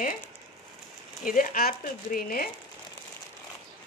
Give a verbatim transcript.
இது apple green,